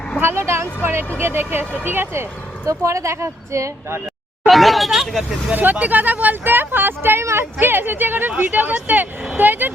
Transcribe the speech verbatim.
ভালো ডান্স করে, একটু গিয়ে দেখে এসো, ঠিক আছে? তো পরে দেখা হচ্ছে। সত্যি কথা বলতে ফার্স্ট টাইম আজকে এসেছি এখানে ভিডিও করতে, তো এই যে